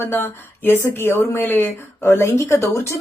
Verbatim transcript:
ಯೇಸಕಿ ಅವ್ರ ಮೇಲೆ ಲೈಂಗಿಕ ದೌರ್ಜನ್ಯ